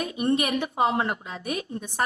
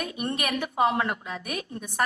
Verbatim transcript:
இங்க இருந்து ஃபார்ம் பண்ணக்கூடாது. இந்த